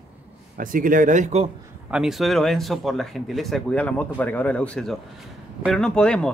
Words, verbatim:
Así que le agradezco a mi suegro Enzo por la gentileza de cuidar la moto para que ahora la use yo. Pero no podemos